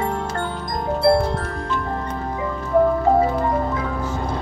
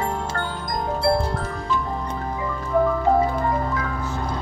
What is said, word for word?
(no speech)